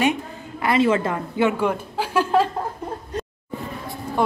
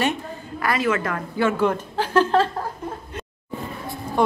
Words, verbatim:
and you are done. You're good.